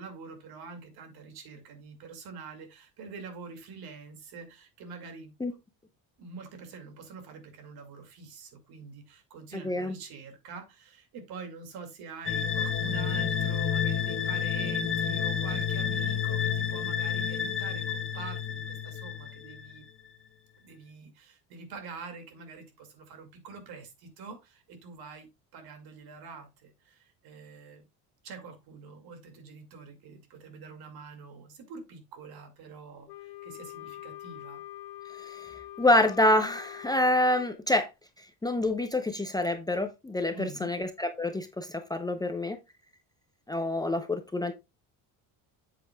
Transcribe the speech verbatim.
lavoro, però anche tanta ricerca di personale per dei lavori freelance che magari Sì. molte persone non possono fare perché hanno un lavoro fisso, quindi È continuano la vero. ricerca. E poi non so se hai qualcun altro, magari dei parenti o qualche amico che ti può magari aiutare con parte di questa somma che devi, devi, devi pagare, che magari ti possono fare un piccolo prestito e tu vai pagandogli le rate. Eh, c'è qualcuno, oltre ai tuoi genitori, che ti potrebbe dare una mano, seppur piccola, però che sia significativa? Guarda, ehm, cioè, non dubito che ci sarebbero delle Mm, persone che sarebbero disposte a farlo per me. Ho la fortuna